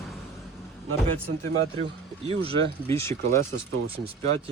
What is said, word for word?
на п'ять сантиметрів. І вже більші колеса сто вісімдесят п'ять